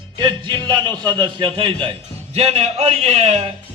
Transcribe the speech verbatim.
એ જિલ્લાનો સદસ્ય થઈ જાય, જેને અડીએ